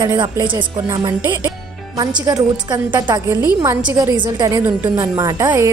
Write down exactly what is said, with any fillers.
అనేది అప్లై చేసుకున్నామంటే మంచిగా రూట్స్ కంతా తగిలి మంచిగా రిజల్ట్ అనేది ఉంటుందన్నమాట.